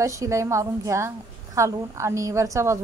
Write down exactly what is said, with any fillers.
शिलाई मारून घ्या खालून आणि वरच्या बाजूला